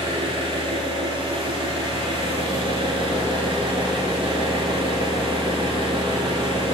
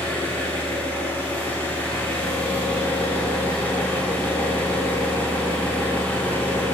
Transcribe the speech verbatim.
(no speech)